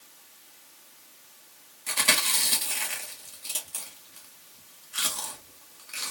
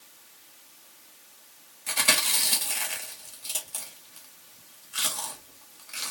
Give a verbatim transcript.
(no speech)